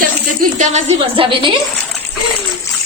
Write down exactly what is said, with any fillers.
দুইটা মাঝি বন যাবে নি